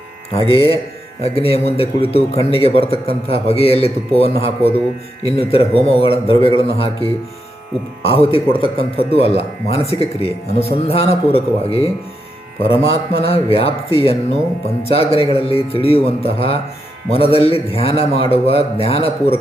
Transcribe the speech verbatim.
ಹಾಗೆಯೇ ಅಗ್ನಿಯ ಮುಂದೆ ಕುಳಿತು ಕಣ್ಣಿಗೆ ಬರತಕ್ಕಂಥ ಹೊಗೆಯಲ್ಲಿ ತುಪ್ಪವನ್ನು ಹಾಕೋದು, ಇನ್ನಿತರ ಹೋಮಗಳ ದ್ರವ್ಯಗಳನ್ನು ಹಾಕಿ ಉಪ್ ಆಹುತಿ ಕೊಡ್ತಕ್ಕಂಥದ್ದು ಅಲ್ಲ. ಮಾನಸಿಕ ಕ್ರಿಯೆ ಅನುಸಂಧಾನಪೂರ್ವಕವಾಗಿ ಪರಮಾತ್ಮನ ವ್ಯಾಪ್ತಿಯನ್ನು ಪಂಚಾಗ್ನಿಗಳಲ್ಲಿ ತಿಳಿಯುವಂತಹ ಮನದಲ್ಲಿ ಧ್ಯಾನ ಮಾಡುವ ಜ್ಞಾನಪೂರ್ವಕ